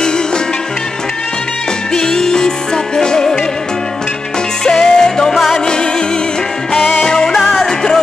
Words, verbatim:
di sapere se domani